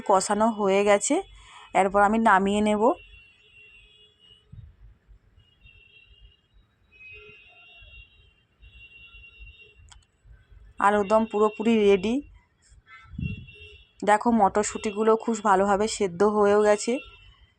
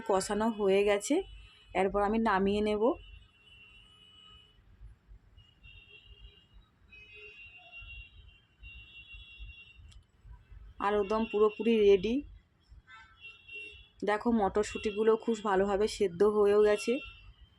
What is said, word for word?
কষানো হয়ে গেছে, এরপর আমি নামিয়ে নেব। আলুর দম পুরোপুরি রেডি। দেখো মটরশুঁটিগুলো খুব ভালোভাবে সেদ্ধ হয়েও গেছে।